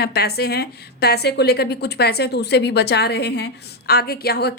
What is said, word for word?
पैसे हैं, पैसे को लेकर भी कुछ पैसे हैं तो उससे भी बचा रहे हैं। आगे क्या होगा